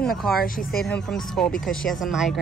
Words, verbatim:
in the car. She stayed home from school because she has a migraine.